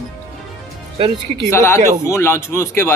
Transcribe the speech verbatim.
Sir इसकी कीमत क्या होगी? सर आज जो फोन लॉन्च हुए उसके